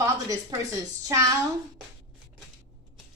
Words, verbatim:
father this person's child.